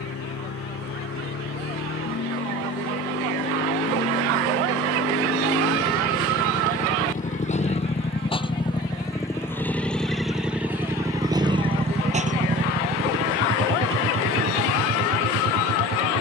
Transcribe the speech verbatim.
(no speech)